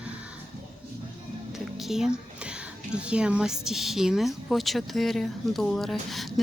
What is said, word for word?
Такі. Є мастихіни по чотири долари.